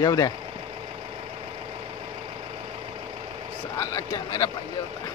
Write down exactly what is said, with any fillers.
येऊ द्या. साला कॅमेरा पाहिजे होता.